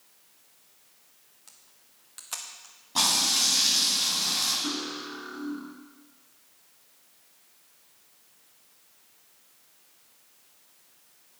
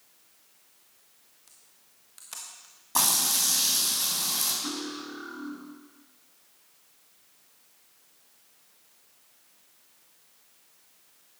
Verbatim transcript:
(no speech)